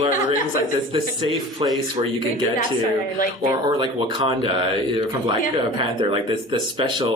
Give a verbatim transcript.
Lord of the Rings, like this, this safe place where you can Maybe get to, like or, or like Wakanda from Black yeah. Panther, like this, this special